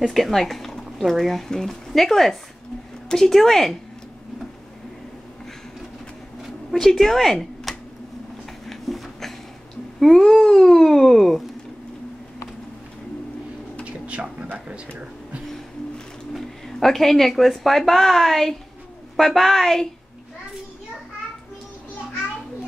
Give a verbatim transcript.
It's getting like blurry on me. Nicholas! What you doing? What you doing? Ooh! He's got chalk in the back of his hair. Okay, Nicholas, bye bye! Bye bye!